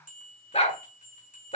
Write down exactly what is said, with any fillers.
(no speech)